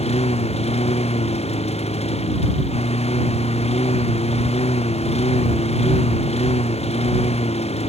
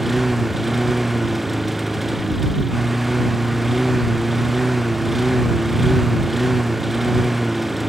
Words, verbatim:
(no speech)